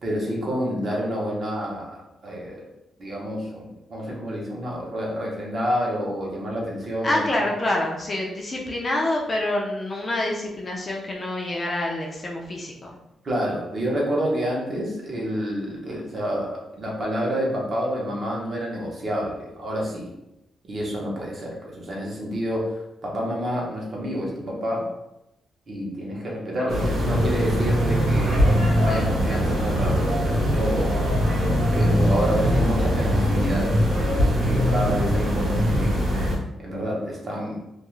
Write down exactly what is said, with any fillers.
pero sí con dar una buena, eh, digamos, no sé cómo le dicen, una re- refrendar o llamar la atención Ah, claro, o... claro, sí, disciplinado, pero no una disciplinación que no llegara al extremo físico. Claro, yo recuerdo que antes el, el- o sea, la palabra de papá o de mamá no era negociable, ahora sí, y eso no puede ser, pues, o sea, en ese sentido, papá, mamá no es tu amigo, es tu papá y tienes que respetarlo. Eso no quiere decir de que no haya confianza, no, claro, confianza es todo, pero ahora tenemos la permisividad que cada vez hay cosas que en verdad están